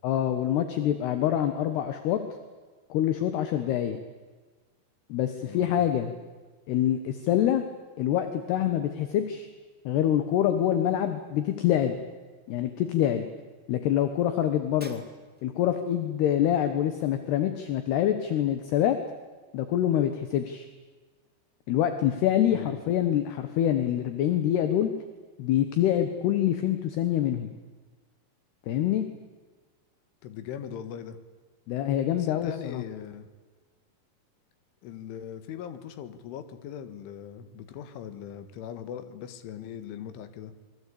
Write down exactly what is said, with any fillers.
اه والماتش بيبقى عبارة عن أربع أشواط، كل شوط عشر دقايق. بس في حاجة، ال- السلة الوقت بتاعها ما بتحسبش غير والكورة جوه الملعب بتتلعب، يعني بتتلعب. لكن لو الكورة خرجت بره، الكورة في ايد لاعب ولسه ما اترمتش ما اتلعبتش من الثبات، ده كله ما بيتحسبش. الوقت الفعلي حرفيا حرفيا ال أربعين دقيقة دول بيتلعب كل فيمتو ثانية منهم، فاهمني؟ طب ده جامد والله ده. ده هي بس جامدة انت أوي يعني الصراحة. آه، ال- في بقى مطوشة وبطولات وكده ال- بتروحها ولا بتلعبها بر- بس يعني ايه للمتعة كده؟